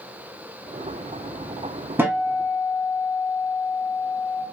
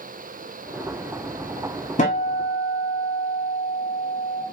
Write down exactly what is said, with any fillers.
(no speech)